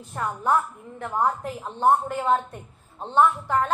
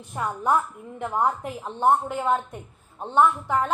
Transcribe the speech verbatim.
இன்ஷா அல்லாஹ் இந்த வார்த்தை அல்லாஹ்வுடைய வார்த்தை. அல்லாஹ் தஆலா